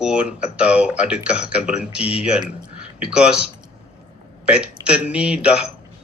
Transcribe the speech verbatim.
pun atau adakah akan berhenti kan, because pattern ni dah